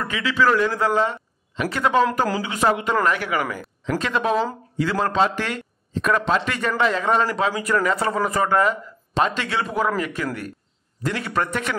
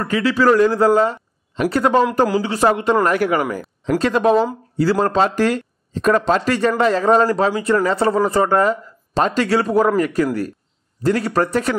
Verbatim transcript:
టీడీపీలో లేనిదల్లా అంకిత భావంతో ముందుకు సాగుతున్న నాయకగణమే. అంకిత భావం ఇది మన పార్టీ, ఇక్కడ పార్టీ జెండా ఎగరాలని భావించిన నేతలు ఉన్న చోట పార్టీ గెలుపు గుర్రం ఎక్కింది. దీనికి ప్రత్యక్ష